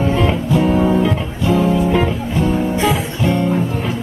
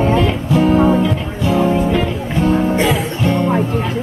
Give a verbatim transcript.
(no speech)